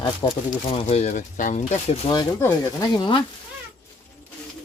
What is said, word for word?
আর কতটুকু সময় হয়ে যাবে, চাউমিনটা সেদ্ধ হয়ে গেলে তো হয়ে গেছে নাকি মামা?